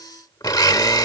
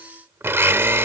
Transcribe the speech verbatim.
(no speech)